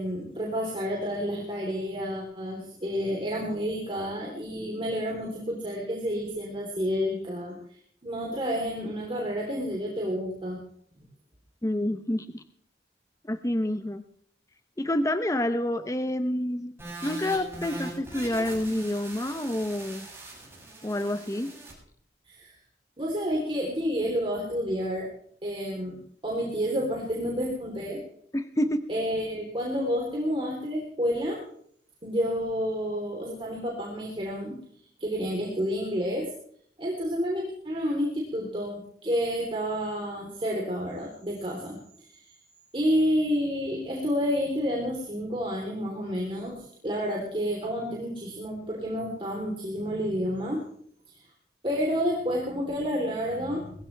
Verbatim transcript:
repasar otra vez las tareas, eh, era muy dedicada y me alegra mucho escuchar que seguís siendo así de dedicada. Más otra vez en una carrera que en serio te gusta. Sí, así mismo. Y contame algo, em, ¿nunca pensaste estudiar algún idioma o, o algo así? Vos sabés que llegué luego a estudiar, eh, omití esa parte, no te conté. Eh, cuando vos te mudaste de escuela, yo, o sea, mis papás me dijeron que querían que estudie inglés, entonces me metieron a un instituto que estaba cerca, ¿verdad?, de casa. Y estuve ahí estudiando cinco años más o menos. La verdad que aguanté muchísimo porque me gustaba muchísimo el idioma. Pero después como que a la larga